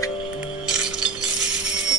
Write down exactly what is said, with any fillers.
(no speech)